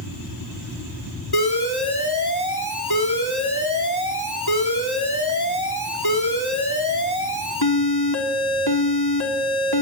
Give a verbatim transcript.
(no speech)